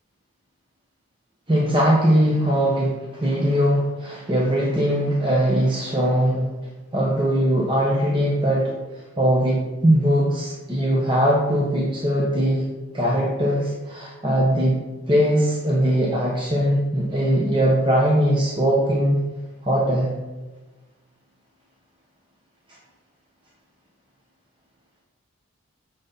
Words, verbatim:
Exactly, uh, with video, everything uh, is shown uh, to you already, but uh, with books, you have to picture the characters, uh, the place, the action. Uh, your brain is working harder.